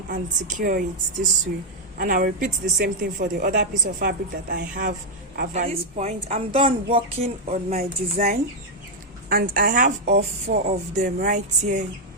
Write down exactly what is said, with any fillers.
and secure it this way, and I'll repeat the same thing for the other piece of fabric that I have available. At this point, I'm done working on my design, and I have all four of them right here